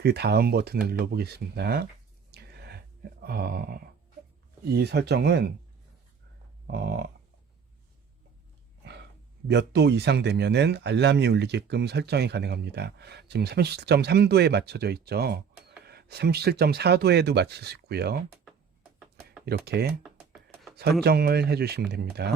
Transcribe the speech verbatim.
그 다음 버튼을 눌러 보겠습니다. 어, 이 설정은 어, 몇 도 이상 되면은 알람이 울리게끔 설정이 가능합니다. 지금 삼십칠 점 삼 도에 맞춰져 있죠. 삼십칠 점 사 도에도 맞출 수 있고요. 이렇게 설정을 해주시면 됩니다.